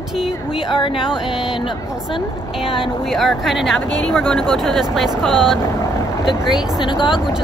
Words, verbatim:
We are now in Pilsen and we are kind of navigating. We're going to go to this place called the Great Synagogue, which is